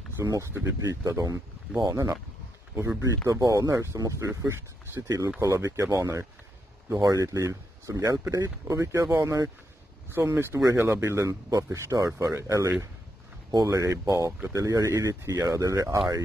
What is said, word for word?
så måste vi byta de vanorna. Och för att byta vanor så måste du först se till att kolla vilka vanor du har i ditt liv som hjälper dig och vilka vanor som i stora hela bilden bara förstör för dig eller håller dig bakåt eller gör dig irriterad eller arg